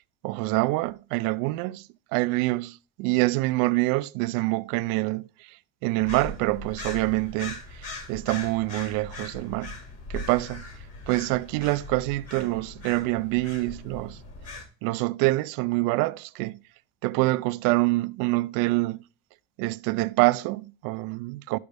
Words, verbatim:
ojos de agua, hay lagunas, hay ríos. Y ese mismo ríos desemboca en el, en el mar, pero pues obviamente está muy muy lejos del mar. ¿Qué pasa? Pues aquí las casitas, los Airbnb, los, los hoteles son muy baratos, que te puede costar un, un hotel este de paso, um, con